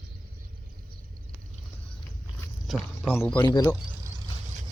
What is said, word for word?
તો બાંબુ પાણી પેલો